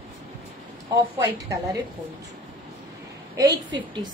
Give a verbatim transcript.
off white কালারের পরছি, eight fifty